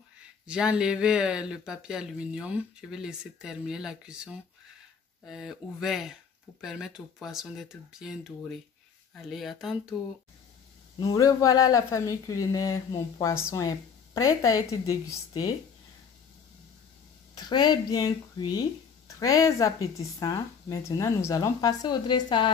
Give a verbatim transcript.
J'ai enlevé euh, le papier aluminium. Je vais laisser terminer la cuisson euh, ouvert pour permettre au poisson d'être bien doré. Allez, à tantôt. Nous revoilà la famille culinaire. Mon poisson est prêt à être dégusté. Très bien cuit, très appétissant. Maintenant, nous allons passer au dressage.